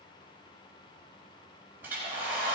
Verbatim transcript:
(no speech)